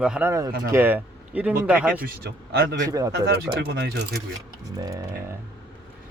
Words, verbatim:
하나는 어떻게 하나. 일 인당 뭐 한 개 두시죠. 아, 네. 집에 한 사람씩 들고 다니셔도 되고요. 네.